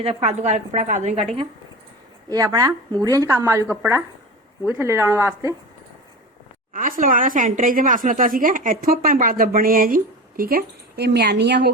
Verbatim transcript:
ਇਹਦਾ ਫਾਲਤੂ ਕਰ ਕੱਪੜਾ ਕਰ ਦੋ ਕਟਿੰਗ। ਇਹ ਆਪਣਾ ਮੂਰੀਆਂ 'ਚ ਕੰਮ ਆਜੂ ਕੱਪੜਾ ਮੂਹਰੇ ਥੱਲੇ ਲਾਉਣ ਵਾਸਤੇ। ਆਹ ਸਲਵਾਰ ਦਾ ਸੈਂਟਰ ਇਹਦੇ ਵਾਸਲਤਾ ਸੀਗਾ, ਇੱਥੋਂ ਆਪਾਂ ਬਲ ਦੱਬਣੇ ਆ ਜੀ। ਠੀਕ ਹੈ, ਇਹ ਮਿਆਨੀਆਂ ਹੋ